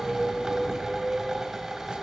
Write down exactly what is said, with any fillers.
(no speech)